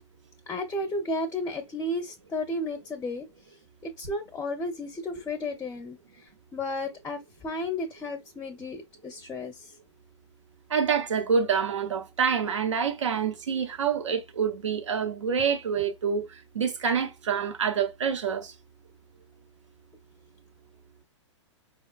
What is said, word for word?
I try to get in at least thirty minutes a day. It's not always easy to fit it in, but I find it helps me de-stress. Uh, that's a good amount of time, and I can see how it would be a great way to disconnect from other pressures.